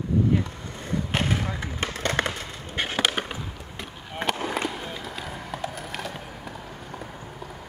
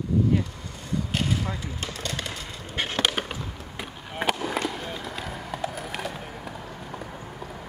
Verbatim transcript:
Нет, пойди.